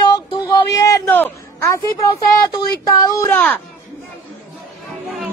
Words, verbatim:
tu gobierno, así procede tu dictadura.